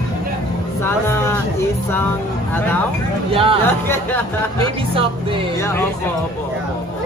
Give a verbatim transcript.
Sana isang araw? Yeah. Maybe someday. Yeah, opo, opo, opo.